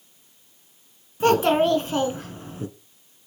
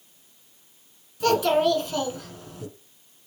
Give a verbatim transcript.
Puerto Rico.